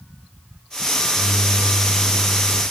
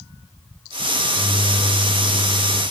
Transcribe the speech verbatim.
(no speech)